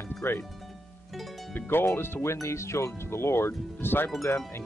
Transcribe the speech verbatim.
ninth grade. The goal is to win these children to the Lord, disciple them, and